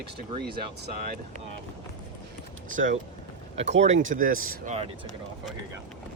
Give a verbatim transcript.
six degrees outside. Um, so according to this, oh, I already took it off. Oh, here you go.